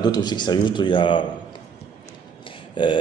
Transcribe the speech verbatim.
Tutvustiksa jutuja